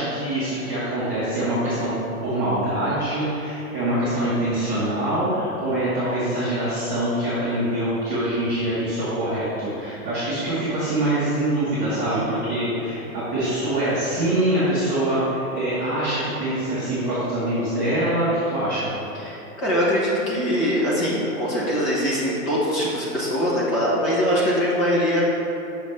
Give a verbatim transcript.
que isso que acontece é uma questão por maldade, é uma questão intencional, ou é talvez exageração que aprendeu que hoje em dia isso é o correto? Eu acho que isso que eu fico, assim, mais em dúvida, sabe, porque a pessoa é assim, a pessoa, eh, acha que tem que ser assim por causa dos amigos dela, o que tu acha? Cara, eu acredito que, assim, com certeza existem todos os tipos de pessoas, né, claro, mas eu acho que a grande maioria